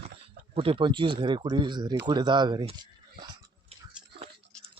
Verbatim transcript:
कुठे पंचवीस घरे, कुठे वीस घरे, कुठे दहा घरे.